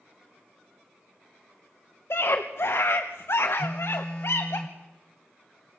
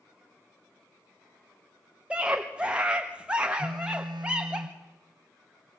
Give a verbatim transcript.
(no speech)